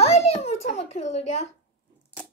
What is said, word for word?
Öyle yumurta mı kırılır ya?